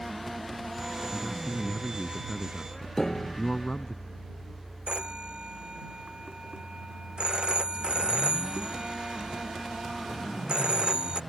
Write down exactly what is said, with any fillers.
Nor rub the